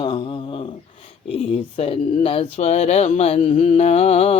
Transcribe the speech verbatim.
Yesanna స్వరమన్నా